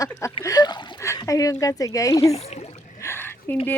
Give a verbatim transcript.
Ayun kasi guys, hindi